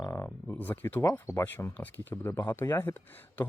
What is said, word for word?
заквітував, побачимо, наскільки буде багато ягід того